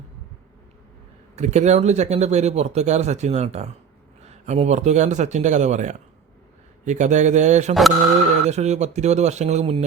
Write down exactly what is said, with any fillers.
Cricket ഗ്രൗണ്ടിൽ ചെക്കൻ്റെ പേര് പുറത്തുകാരൻ സച്ചിൻ എന്നാണ് കേട്ടോ. അപ്പോൾ പുറത്തുകാരൻ്റെ സച്ചിൻ്റെ കഥ പറയാം. ഈ കഥ ഏകദേശം തുടങ്ങുന്നത് ഏകദേശം ഒരു പത്തിരുപത് വർഷങ്ങൾക്ക് മുന്നേ